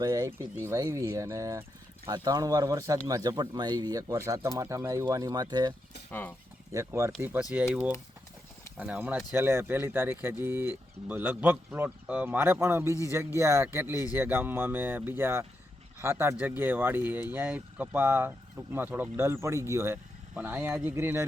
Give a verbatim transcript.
ભાઈ આપી હતી વાવી અને આ ત્રણ વાર વરસાદમાં ઝપટમાં આવી. એક વાર સાતમ આઠમે આવવાની માથે, એક વાર થી પછી આવ્યો અને હમણાં છેલ્લે પહેલી તારીખે જે લગભગ પ્લોટ મારે પણ બીજી જગ્યા કેટલી છે ગામમાં, મેં બીજા સાત આઠ જગ્યાએ વાડી, અહીંયા કપા ટૂંકમાં થોડોક ડલ પડી ગયો છે, પણ અહીંયા હજી ગ્રીનરી